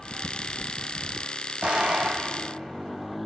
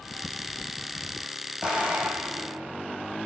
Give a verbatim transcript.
(no speech)